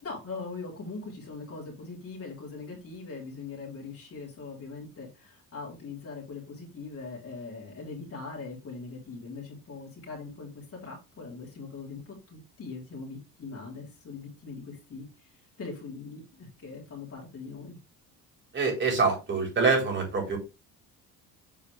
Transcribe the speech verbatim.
No, no, io comunque ci sono le cose positive, le cose negative, bisognerebbe riuscire solo ovviamente a utilizzare quelle positive eh, ed evitare quelle negative. Invece un po' si cade un po' in questa trappola dove siamo caduti un po' tutti e siamo vittima adesso di vittime di questi telefonini eh, che fanno parte di noi. Eh, esatto, il telefono è proprio